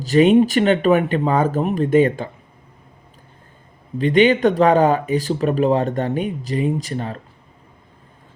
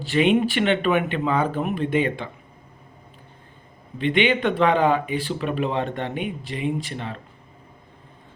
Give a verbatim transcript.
జయించినటువంటి మార్గం విధేయత. విధేయత ద్వారా యేసుప్రభుల వారు దాన్ని జయించినారు.